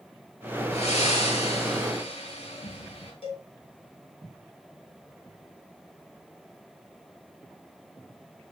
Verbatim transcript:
(no speech)